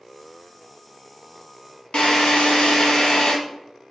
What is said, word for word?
(no speech)